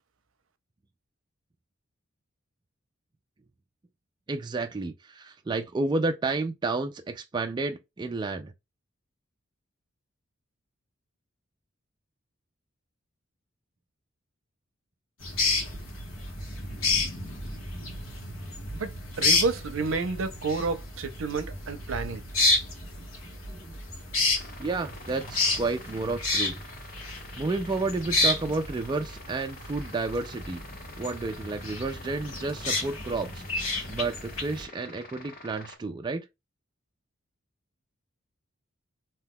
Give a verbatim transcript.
Exactly. Like over the time, towns expanded inland. But rivers remain the core of settlement and planning. Yeah, that's quite more of true. Moving forward, if we talk about rivers and food diversity, what do you think? Like rivers don't just support crops, but fish and aquatic plants too, right?